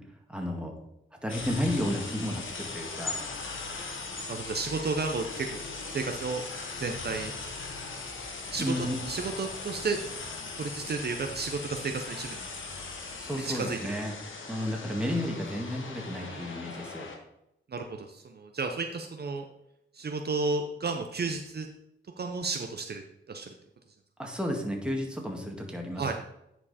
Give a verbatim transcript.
あの、働いてないような気にもなってくるというか。ま、僕は仕事がもう結構生活の全体仕事うん。仕事として孤立してるというか、仕事が生活の一部にそうそう近づいてる。ですね。うん、だからメリハリが全然取れてないっていうイメージです。なるほど。その、じゃあ、そういったその、仕事がもう休日とかも仕事してるらっしゃるっていう形ですか？あ、そうですね、休日とかもする時ありまはい。す。